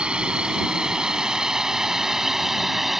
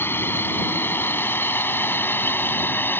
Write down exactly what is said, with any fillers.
(no speech)